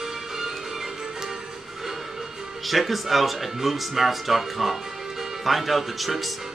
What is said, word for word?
Check us out at move smart dot com. Find out the tricks